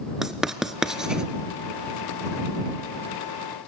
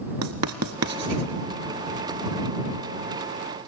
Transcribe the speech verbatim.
(no speech)